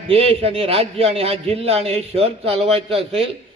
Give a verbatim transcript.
देश आणि राज्य आणि हा जिल्हा आणि हे शहर चालवायचं असेल